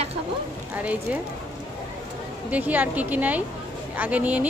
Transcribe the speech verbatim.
দেখাবো। আর এই যে দেখি আর কি কি নাই, আগে নিয়ে নিই।